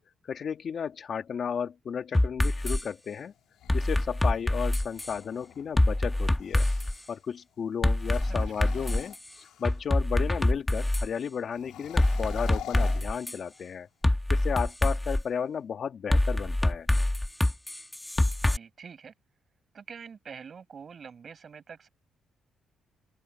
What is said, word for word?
कचरे की ना छांटना और पुनर्चक्रण भी शुरू करते हैं, जिससे सफाई और संसाधनों की ना बचत होती है। और कुछ स्कूलों या समाजों में बच्चों और बड़े ना मिलकर हरियाली बढ़ाने के लिए ना पौधारोपण अभियान चलाते हैं, जिससे आसपास का पर्यावरण ना बहुत बेहतर बनता है। जी, ठीक है। तो क्या इन पहलों को लंबे समय तक